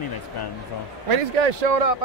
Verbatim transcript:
They spend, so. Hey, these guys showed up.